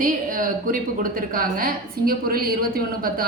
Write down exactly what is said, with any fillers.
குறிப்பு கொடுத்துருக்காங்க. சிங்கப்பூரில் இருபத்தி ஒன்று பத்து